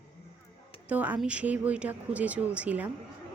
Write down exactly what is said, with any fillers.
তো আমি সেই বইটা খুঁজে চলছিলাম।